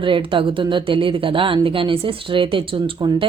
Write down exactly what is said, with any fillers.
rate తగ్గుతుందో తెలియదు కదా, అందుకనేసి స్ట్రే తెచ్చి ఉంచుకుంటే